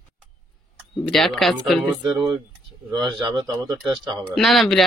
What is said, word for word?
বিরাট কাজ করে দিচ্ছে। রস যাবে তবে তো টেস্টটা হবে। না না বিরাট